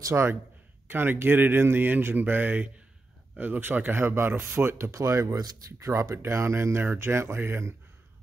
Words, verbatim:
So I kind of get it in the engine bay. It looks like I have about a foot to play with to drop it down in there gently, and